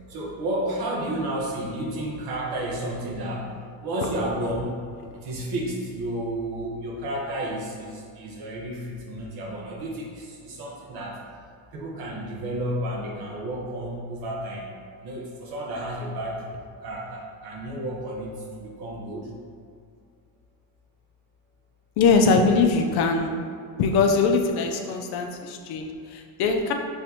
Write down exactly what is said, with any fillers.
So, what, how do you now see? Do you think character is something that once you are born, it is fixed? Your your character is is, is already fixed the moment you are born. Or do you think it's, it's something that people can develop and they can work on over time? You know, for someone that has a bad character, can you work on it to become good? Yes, I believe you can because the only thing that is constant is change. Then